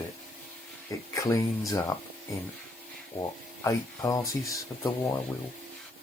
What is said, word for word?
it. It cleans up in, what, eight passes of the wire wheel.